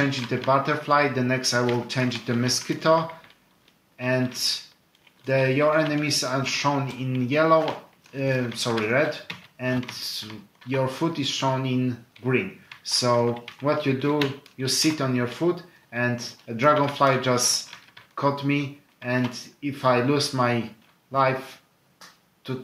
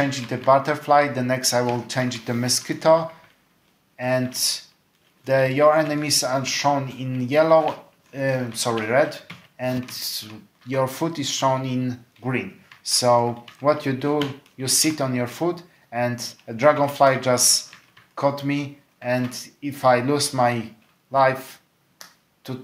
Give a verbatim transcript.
change it to butterfly. The next I will change it to mosquito. And the your enemies are shown in yellow, uh, sorry, red, and your food is shown in green. So what you do, you sit on your foot, and a dragonfly just caught me, and if I lose my life